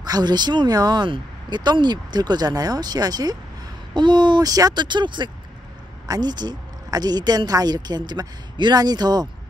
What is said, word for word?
가을에 심으면 이게 떡잎 될 거잖아요, 씨앗이. 어머, 씨앗도 초록색. 아니지, 아직 이때는 다 이렇게 했지만 유난히 더